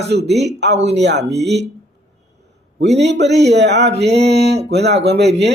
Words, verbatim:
စုသည်အဝိနည်းမည်ဝိနည်းပရိယေအဖြင့်ခွင်သာခွင်ပိတ်ဖြင့်